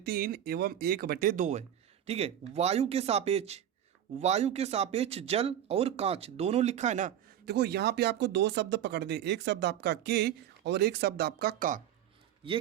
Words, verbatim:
तीन एवं एक बटे दो है। ठीक है, वायु के सापेक्ष वायु के सापेक्ष जल और कांच दोनों लिखा है ना। देखो यहाँ पे आपको दो शब्द पकड़ने, एक शब्द आपका के और एक शब्द आपका का। ये